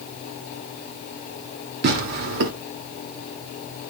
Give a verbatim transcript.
(no speech)